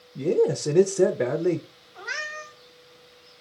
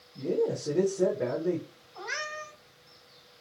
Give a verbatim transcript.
Yes, and it's that badly.